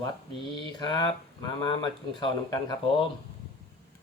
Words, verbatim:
สวัสดีครับมามามากินข้าวน้ำกันครับผม